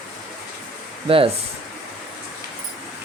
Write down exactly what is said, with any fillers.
ব্যাস।